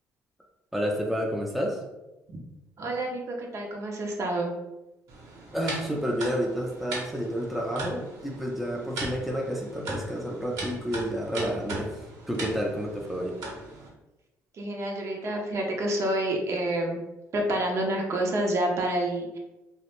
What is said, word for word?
Hola Estefan, ¿cómo estás? Hola Nico, ¿qué tal? ¿Cómo has estado? Ah, súper bien, ahorita está saliendo del trabajo y pues ya por fin aquí en la casita para descansar un ratico y ya relajarme. ¿Tú qué tal? ¿Cómo te fue hoy? Qué genial, yo ahorita fíjate que estoy eh, preparando unas cosas ya para el